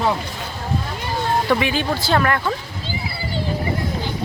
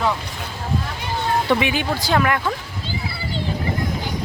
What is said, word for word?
তো বেরিয়ে পড়ছি আমরা এখন।